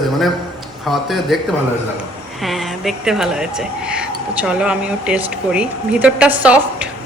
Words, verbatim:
মানে খাওয়ার থেকে দেখতে ভালো হয়েছে। হ্যাঁ দেখতে ভালো হয়েছে। তো চলো আমিও টেস্ট করি। ভিতরটা সফট